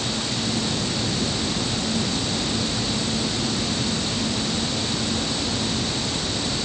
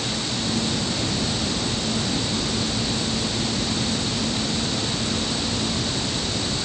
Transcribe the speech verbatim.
(no speech)